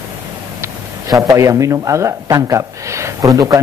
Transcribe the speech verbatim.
Siapa yang minum arak, tangkap. Peruntukan